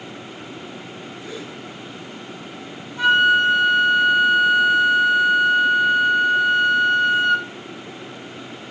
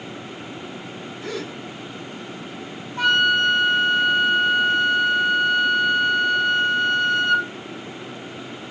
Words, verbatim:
(no speech)